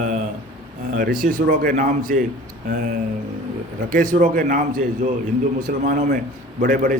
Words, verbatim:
ऋषिसुरों के नाम से, रकेसुरों के नाम से जो हिंदू मुसलमानों में बड़े बड़े